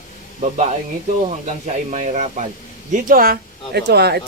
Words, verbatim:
babaeng ito hanggang siya ay mahirapan. Dito ha, Opo. ito ha, ito